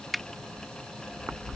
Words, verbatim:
(no speech)